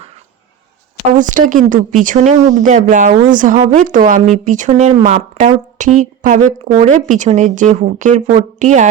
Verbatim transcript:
ব্লাউজটা কিন্তু পিছনে হুক দেওয়া ব্লাউজ হবে, তো আমি পিছনের মাপটাও ঠিকভাবে করে পিছনের যে হুকের পট্টি আর